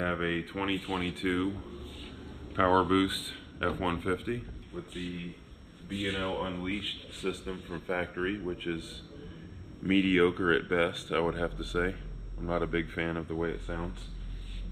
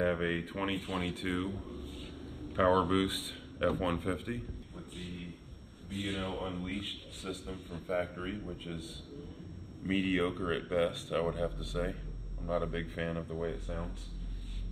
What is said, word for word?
I have a twenty twenty-two Power Boost F one fifty with the B and O Unleashed system from factory, which is mediocre at best, I would have to say. I'm not a big fan of the way it sounds.